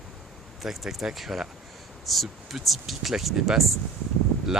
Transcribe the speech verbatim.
Tac, tac, tac, voilà. Ce petit pic là qui dépasse, là.